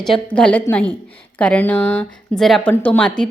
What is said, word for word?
त्याच्यात घालत नाही, कारण जर आपण तो मातीत